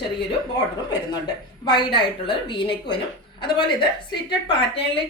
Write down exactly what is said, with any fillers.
ചെറിയൊരു ബോർഡറും വരുന്നുണ്ട്. വൈഡ് ആയിട്ടുള്ള ഒരു വീനെക്ക് വരും. അതുപോലെ ഇത് സ്ലിറ്റഡ് പാറ്റേണിലേക്ക്